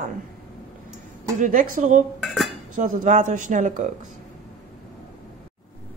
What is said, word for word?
Doe de deksel erop, zodat het water sneller kookt.